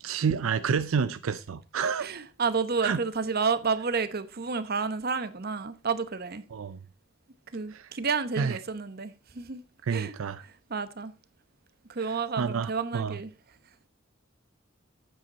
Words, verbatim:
치, 아, 그랬으면 좋겠어. 아, 너도 그래도 다시 마, 마블의 그 부흥을 바라는 사람이구나. 나도 그래. 어. 그 기대하는 재미가 있었는데. 그러니까. 맞아. 그 영화가 아, 나, 대박 나길. 어.